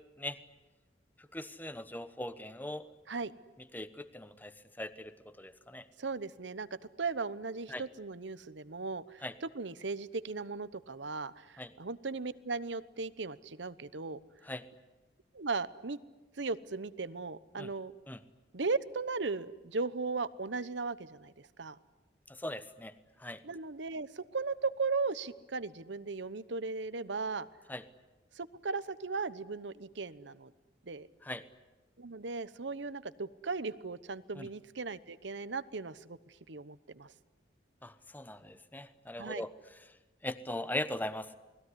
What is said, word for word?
ね、複数の情報源をはい。見ていくってのも大切にされているってことですかね？そうですね。なんか例えば同じはい。一つのニュースでも、はい。特に政治的なものとかは、あ、はい。ほんとにメディアによって意見は違うけど、はい。ま、みっつよっつ見ても、あうん、の、うん。ベースとなる情報は同じなわけじゃないですか。あ、そうですね。はい。なので、そこのところをしっかり自分で読み取れれば、はい。そこから先は自分の意見なので、はい。なので、そういうなんか読解力をちゃんと身にうん。つけないといけないなっていうのはすごく日々思ってます。あ、そうなんですね。なるほはい。ど。えっと、ありがとうございます。